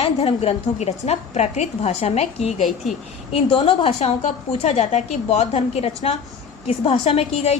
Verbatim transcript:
धर्म ग्रंथों की रचना प्राकृत भाषा में की गई थी। इन दोनों भाषाओं का पूछा जाता है कि बौद्ध धर्म की रचना किस भाषा में की गई